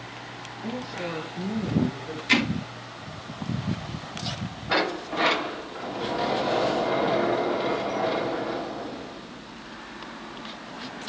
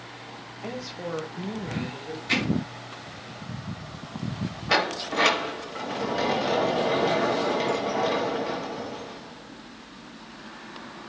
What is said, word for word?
Mm.